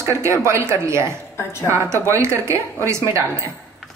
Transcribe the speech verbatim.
करके और बॉईल कर लिया है। अच्छा। हाँ, तो बॉईल करके और इसमें डालना है।